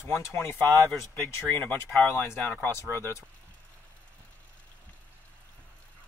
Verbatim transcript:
one twenty-five, there's a big tree and a bunch of power lines down across the road there. It's